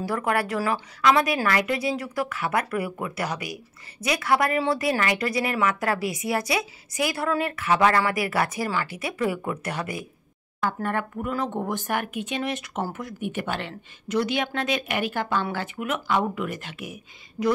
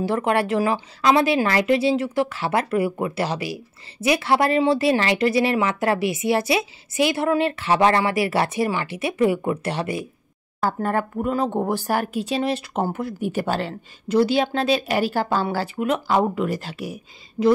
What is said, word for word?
সুন্দর করার জন্য আমাদের নাইট্রোজেনযুক্ত খাবার প্রয়োগ করতে হবে। যে খাবারের মধ্যে নাইট্রোজেনের মাত্রা বেশি আছে সেই ধরনের খাবার আমাদের গাছের মাটিতে প্রয়োগ করতে হবে। আপনারা পুরনো গোবর সার, কিচেন ওয়েস্ট কম্পোস্ট দিতে পারেন যদি আপনাদের এরিকা পাম গাছগুলো আউটডোরে থাকে।